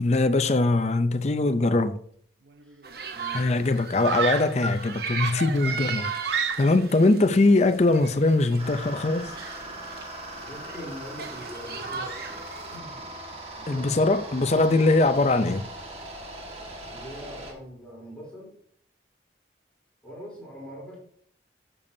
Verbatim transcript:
لا يا باشا، انت تيجي وتجربه هيعجبك، أو اوعدك هيعجبك لما تيجي وتجربه. تمام. طب انت في اكله مصريه مش بتتاخر خالص؟ البصاره البصاره دي اللي هي عباره عن ايه؟ اللي هي عن عن بصل. هو انا بس ما ما اعرفهاش.